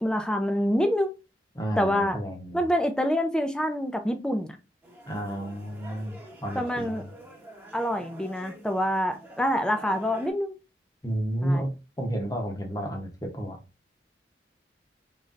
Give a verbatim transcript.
ราคามันนิดนึงแต่ว่ามันเป็นอิตาเลียนฟิวชั่นกับญี่ปุ่นอะแต่มันอร่อยดีนะแต่ว่านั่นแหละราคาก็นิดนึงผมเห็นป่ะผมเห็นป่ะอันนี้เทียบกันว่า